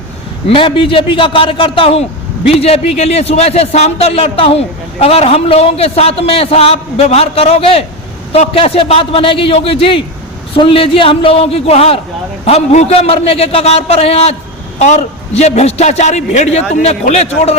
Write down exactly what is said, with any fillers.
मैं बीजेपी का कार्यकर्ता हूं, बीजेपी के लिए सुबह से शाम तक लड़ता हूं। अगर हम लोगों के साथ में ऐसा आप व्यवहार करोगे तो कैसे बात बनेगी योगी जी? सुन लीजिए हम लोगों की गुहार, हम भूखे मरने के कगार पर हैं आज, और ये भ्रष्टाचारी भेड़िए तुमने खुले छोड़